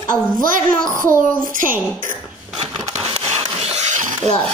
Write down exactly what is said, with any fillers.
a vertical tank. Look.